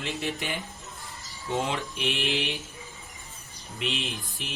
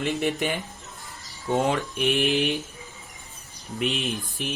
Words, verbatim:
लिख देते हैं। कोण ए बी सी